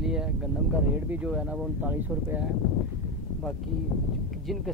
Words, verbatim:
लिए गंदम का रेट भी जो है ना वो उनतालीस सौ रुपये है। बाकी जिन